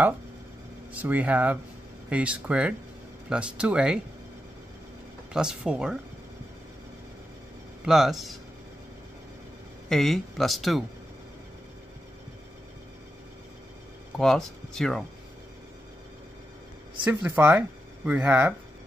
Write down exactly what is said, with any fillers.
out. So we have a squared plus two a plus four plus a plus two equals zero. Simplify, we have